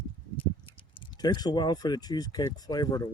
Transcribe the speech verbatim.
It takes a while for the cheesecake flavor to